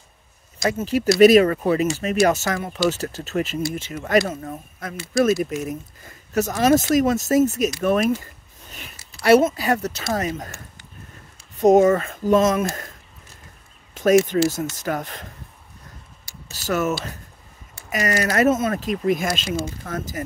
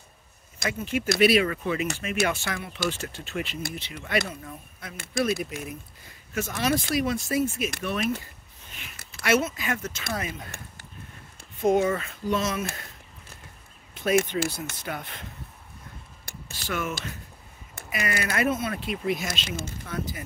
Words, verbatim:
If I can keep the video recordings, maybe I'll simul-post it to Twitch and YouTube. I don't know. I'm really debating. Because honestly, once things get going, I won't have the time for long playthroughs and stuff. So, and I don't want to keep rehashing old content.